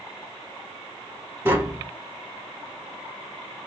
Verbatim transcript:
(no speech)